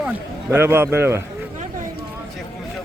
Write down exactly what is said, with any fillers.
Merhaba, merhaba.